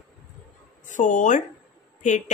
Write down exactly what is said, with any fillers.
four, फिर